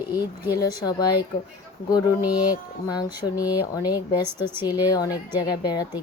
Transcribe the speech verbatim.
ঈদ গেল, সবাই গরু নিয়ে মাংস নিয়ে অনেক ব্যস্ত ছিলে, অনেক জায়গায় বেড়াতে